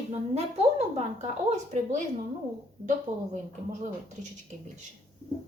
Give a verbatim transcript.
Не повну банку, а ось приблизно ну, до половинки, можливо, трішечки більше.